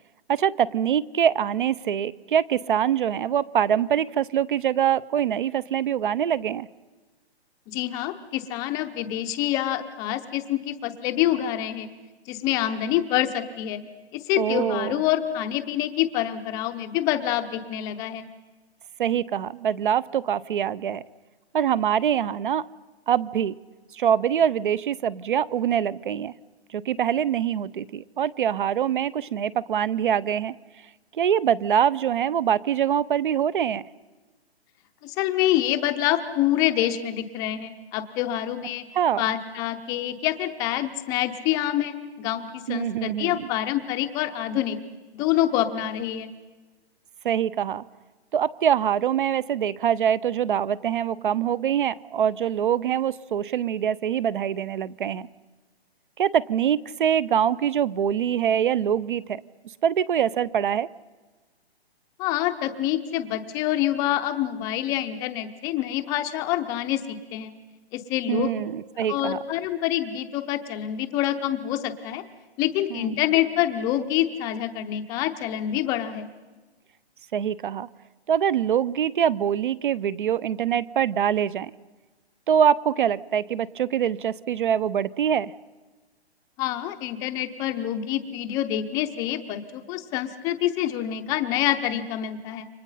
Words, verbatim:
अच्छा, तकनीक के आने से क्या किसान जो हैं वो अब पारंपरिक फसलों की जगह कोई नई फसलें भी उगाने लगे हैं? जी हाँ, किसान अब विदेशी या खास किस्म की फसलें भी उगा रहे हैं, जिसमें आमदनी बढ़ सकती है। इससे ओह! त्योहारों और खाने-पीने की परंपराओं में भी बदलाव दिखने लगा है। सही कहा, बदलाव तो काफ़ी आ गया है। और हमारे यहाँ ना अब भी स्ट्रॉबेरी और विदेशी सब्जियाँ उगने लग गई हैं, जो कि पहले नहीं होती थी। और त्योहारों में कुछ नए पकवान भी आ गए हैं। क्या ये बदलाव जो हैं वो बाकी जगहों पर भी हो रहे हैं? असल में ये बदलाव पूरे देश में दिख रहे हैं। अब त्योहारों में अच्छा। पास्ता, केक या फिर पैक्ड स्नैक्स भी आम है। गांव की हुँ, हुँ, संस्कृति अब हुँ। पारंपरिक और आधुनिक दोनों को अपना रही है। सही कहा। तो अब त्योहारों में वैसे देखा जाए तो जो दावतें हैं वो कम हो गई हैं और जो लोग हैं वो सोशल मीडिया से ही बधाई देने लग गए हैं। क्या तकनीक से गाँव की जो बोली है या लोकगीत है, उस पर भी कोई असर पड़ा है? हाँ, तकनीक से बच्चे और युवा अब मोबाइल या इंटरनेट से नई भाषा और गाने सीखते हैं। इससे हुँ, लोक सही और कहा। पारंपरिक गीतों का चलन भी थोड़ा कम हो सकता है, लेकिन हुँ, इंटरनेट पर लोकगीत साझा करने का चलन भी बढ़ा है। सही कहा। तो अगर लोकगीत या बोली के वीडियो इंटरनेट पर डाले जाएँ, तो आपको क्या लगता है कि बच्चों की दिलचस्पी जो है वो बढ़ती है? हाँ, इंटरनेट पर लोकगीत वीडियो देखने से बच्चों को संस्कृति से जुड़ने का नया तरीका मिलता है।